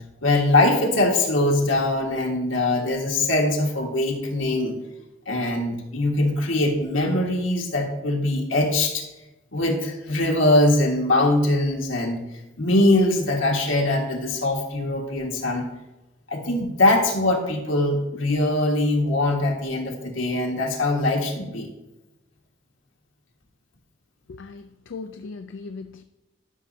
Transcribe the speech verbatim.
when life itself slows down and uh, there's a sense of awakening, and you can create memories that will be etched with rivers and mountains and meals that are shared under the soft European sun. I think that's what people really want at the end of the day, and that's how life should be. I totally agree with you.